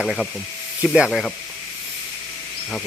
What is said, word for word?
เลยครับผมคลิปแรกเลยครับครับ